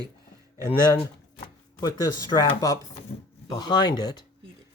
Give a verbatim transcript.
and then put this strap up behind it